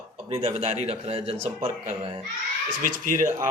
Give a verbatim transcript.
अपनी दावेदारी रख रहे हैं, जनसंपर्क कर रहे हैं। इस बीच फिर आप